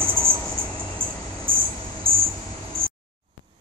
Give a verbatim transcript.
(no speech)